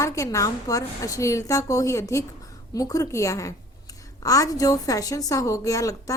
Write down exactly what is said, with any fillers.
के नाम पर अश्लीलता को ही अधिक मुखर किया है। आज जो फैशन सा हो गया लगता